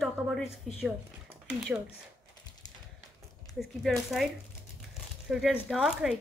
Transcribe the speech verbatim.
talk about its feature, features. Let's keep that aside. So it has dark light